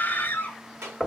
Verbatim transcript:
(no speech)